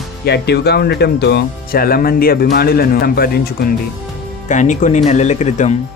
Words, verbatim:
యాక్టివ్గా ఉండటంతో చాలామంది అభిమానులను సంపాదించుకుంది. కానీ కొన్ని నెలల క్రితం